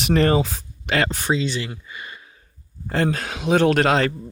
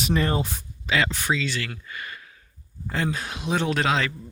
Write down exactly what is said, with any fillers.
snow at freezing. And little did I